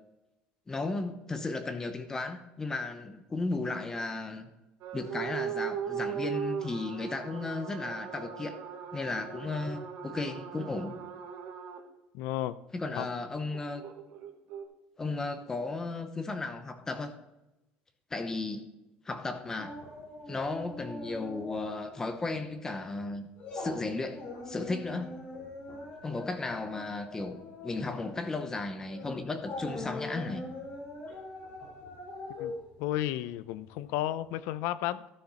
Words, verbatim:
nó thật sự là cần nhiều tính toán, nhưng mà cũng bù lại là được cái là giáo giảng viên thì người ta cũng ờ, rất là tạo điều kiện, nên là cũng ờ, ok, cũng ổn. Ờ, Thế còn học ờ, ông ờ, ông ờ, có phương pháp nào học tập không? Tại vì học tập mà nó cần nhiều ờ, thói quen với cả sự rèn luyện, sở thích nữa. Không có cách nào mà kiểu mình học một cách lâu dài này, không bị mất tập trung sao nhãng này? tôi thì cũng không có mấy phương pháp lắm.